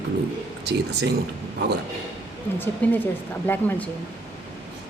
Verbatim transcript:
చేత సేమ్ ఉంటుంది బాగా నేను చెప్పిందే చేస్తా బ్లాక్ మెయిల్ చేయను